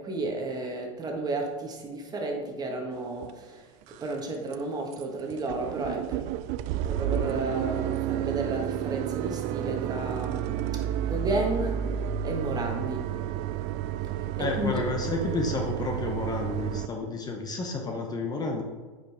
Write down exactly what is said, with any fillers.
qui eh, tra due artisti differenti che erano, che poi non c'entrano molto tra di loro, però è proprio per far vedere la differenza di stile tra Gauguin e Morandi. Eh, guarda, sai che pensavo proprio a Morandi, stavo dicendo, chissà se ha parlato di Morandi.